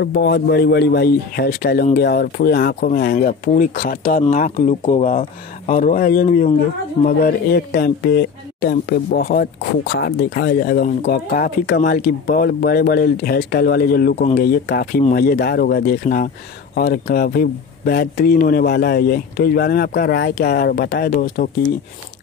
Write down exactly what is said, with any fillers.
बहुत बड़ी बड़ी भाई हेयर स्टाइल होंगे और पूरी आंखों में आएंगे, पूरी खतरनाक लुक होगा और रॉयल एजेंट भी होंगे, मगर एक टाइम पे टाइम पे बहुत खूंखार दिखाया जाएगा उनको। काफ़ी कमाल की बहुत बड़े बड़े हेयर स्टाइल वाले जो लुक होंगे ये काफ़ी मज़ेदार होगा देखना और काफ़ी बेहतरीन होने वाला है ये। तो इस बारे में आपका राय क्या है, बताएं दोस्तों कि